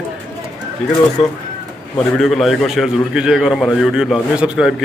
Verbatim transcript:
ठीक है दोस्तों, हमारी वीडियो को लाइक और शेयर ज़रूर कीजिएगा और हमारा वीडियो लाजमी सब्सक्राइब